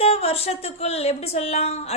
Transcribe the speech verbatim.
அடுத்த வருஷத்துக்குள் எப்படி சொல்லலாம்?